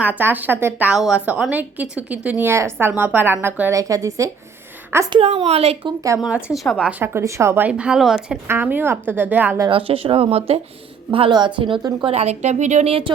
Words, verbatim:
আচার সাথে টাও আছে, অনেক কিছু কিন্তু নিয়ে সালমা আপা রান্না করে রেখে দিছে। আসসালামু আলাইকুম, কেমন আছেন সব? আশা করি সবাই ভালো আছেন। আমিও আপনাদের আল্লাহর অশেষ রহমতে ভালো আছি। নতুন করে আরেকটা ভিডিও নিয়ে